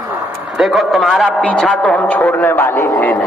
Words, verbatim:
देखो तुम्हारा पीछा तो हम छोड़ने वाले हैं नहीं।